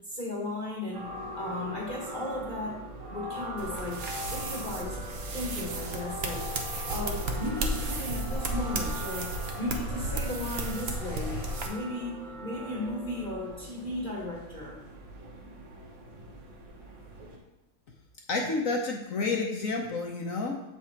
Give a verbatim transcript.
say a line, and um, I guess all of that would count as like improvised thinking, I guess. Like, uh, you need to sing at this moment, or you need to say the line this way. Maybe, maybe a movie or T V director. I think that's a great example, you know?